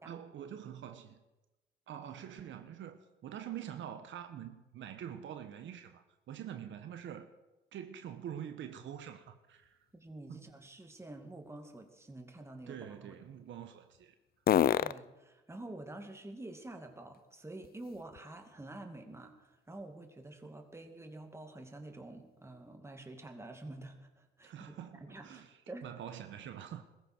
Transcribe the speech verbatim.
啊，我就很好奇，哦哦，是是这样，就是我当时没想到他们买这种包的原因是什么，我现在明白他们是这这种不容易被偷是吗？就是你至少视线目光所及是能看到那个包对对，目的。光所及。对，然后我当时是腋下的包，所以因为我还很爱美嘛，然后我会觉得说背一个腰包很像那种呃卖水产的什么的，就不敢看。对蛮保险的是吧？